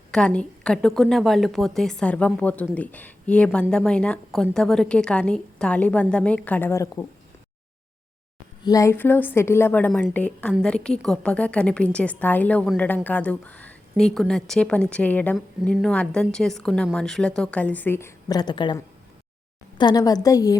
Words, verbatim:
కానీ కట్టుకున్న వాళ్ళు పోతే సర్వం పోతుంది. ఏ బంధమైనా కొంతవరకే, కానీ తాళిబంధమే కడవరకు. లైఫ్లో సెటిల్ అవ్వడం అంటే అందరికీ గొప్పగా కనిపించే స్థాయిలో ఉండడం కాదు. నీకు నచ్చే పని చేయడం, నిన్ను అర్థం చేసుకున్న మనుషులతో కలిసి బ్రతకడం. తన వద్ద ఏం